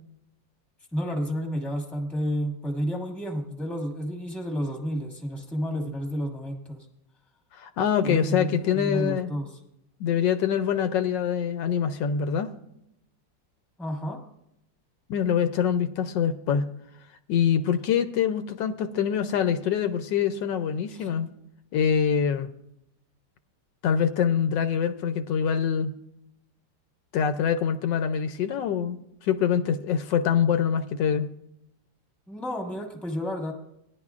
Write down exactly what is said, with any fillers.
No, la verdad es un anime ya bastante, pues no diría muy viejo, es de los, es de inicios de los dos mil, si no estoy mal, de finales de los noventa. Ah, ok, o sea que Un anime de los tiene, dos. debería tener buena calidad de animación, ¿verdad? Ajá. Mira, le voy a echar un vistazo después. ¿Y por qué te gustó tanto este anime? O sea, la historia de por sí suena buenísima. Eh, Tal vez tendrá que ver porque tú igual te atrae como el tema de la medicina o simplemente es- fue tan bueno nomás que te... No, mira que pues yo la verdad.